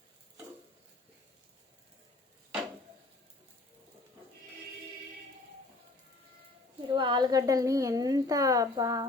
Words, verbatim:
మీరు ఆలుగడ్డల్ని ఎంత బా